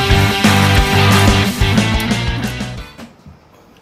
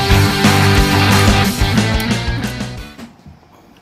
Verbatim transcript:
(no speech)